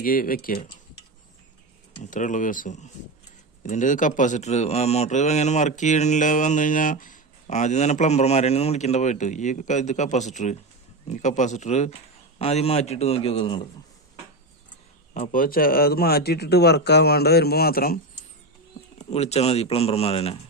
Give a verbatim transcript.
വെക്കുക, അത്രയുള്ള കേസ്. ഇതിൻ്റെ കപ്പാസിറ്റർ മോട്ടർ എങ്ങനെ വർക്ക് ചെയ്യണില്ല വന്നു കഴിഞ്ഞാൽ ആദ്യം തന്നെ പ്ലംബർമാരെയൊന്നും വിളിക്കേണ്ട പോയിട്ട് ഈ ഇത് കപ്പാസിറ്റർ ഈ കപ്പാസിറ്റർ ആദ്യം മാറ്റിയിട്ട് നോക്കി നോക്കുക നിങ്ങൾ. അപ്പോൾ അത് മാറ്റിയിട്ടിട്ട് വർക്കാവാണ്ട് വരുമ്പോൾ മാത്രം വിളിച്ചാൽ മതി പ്ലംബർമാരനെ.